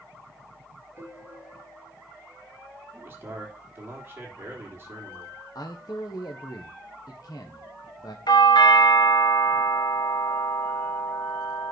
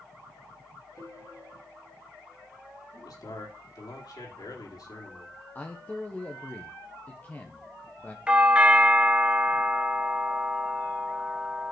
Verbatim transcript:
Star, the long shed barely discernible. I thoroughly agree. It can, but